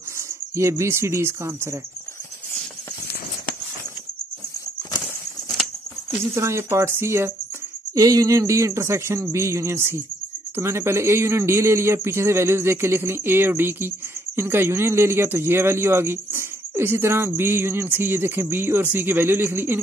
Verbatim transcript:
ये B C D इसका answer है। इसी तरह ये पार्ट सी है, A union D intersection B union C. तो मैंने पहले ए यूनियन डी ले लिया, पीछे से वैल्यूज देख के लिख ली ए और डी की, इनका यूनियन ले लिया तो ये वैल्यू आ गई। इसी तरह बी यूनियन सी, ये देखें बी और सी की वैल्यू लिख ली।